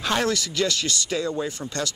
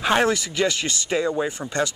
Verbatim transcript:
Highly suggest you stay away from pest